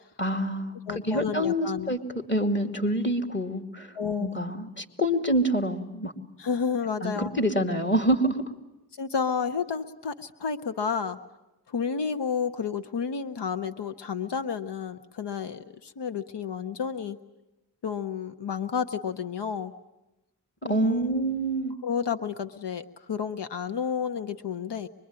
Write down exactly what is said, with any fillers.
아 그런 그게 거는 혈당 약간 스파이크에 오면 졸리고 어. 뭔가 식곤증처럼 막 약간 맞아요. 그렇게 되잖아요. 진짜 혈당 스타 스파이크가 졸리고 그리고 졸린 다음에도 잠자면은 그날 수면 루틴이 완전히 좀 망가지거든요. 음 어. 그러다 보니까 이제 그런 게 안 오는 게 좋은데